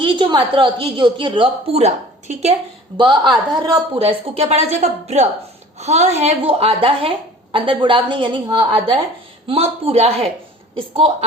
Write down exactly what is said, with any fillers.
ये जो मात्रा होती है ये होती है र पूरा, ठीक है, ब आधा र पूरा, इसको क्या पढ़ा जाएगा ब्र। ह है वो आधा है, अंदर बुढ़ाव नहीं यानी ह आधा है, म पूरा है, इसको